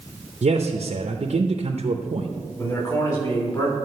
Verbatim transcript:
Yes, he said, I begin to come to a point. When their corn is being burnt